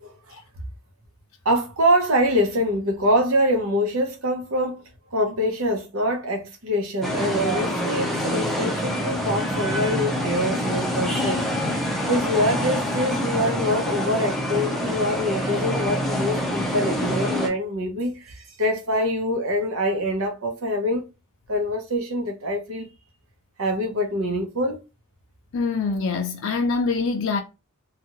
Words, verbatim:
Of course, I listen because your emotions come from compassion, not excretion, and honestly, it feels like speaking about someone who cares, not person. If what they says you are not overacting, you are maintaining what most people ignore, and maybe that's why you and I end up of having conversation that I feel heavy but meaningful. Mm, yes, and I'm really glad.